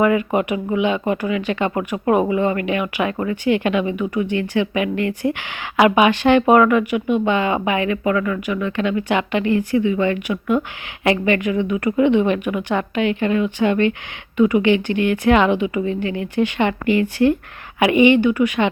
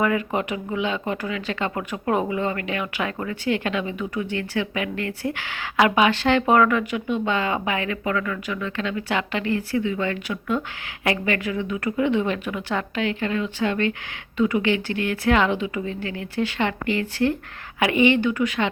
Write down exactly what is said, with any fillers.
সালোয়ারের কটনগুলা কটনের যে কাপড় চোপড় ওগুলো আমি নেওয়ার ট্রাই করেছি। এখানে আমি দুটো জিন্সের প্যান্ট নিয়েছি, আর বাসায় পরানোর জন্য বা বাইরে পরানোর জন্য এখানে আমি চারটা নিয়েছি। দুই ভাইয়ের জন্য, এক ভাইয়ের জন্য দুটো করে, দুই ভাইয়ের জন্য চারটা। এখানে হচ্ছে আমি দুটো গেঞ্জি নিয়েছি, আরও দুটো গেঞ্জি নিয়েছি, শার্ট নিয়েছি। আর এই দুটো শার্ট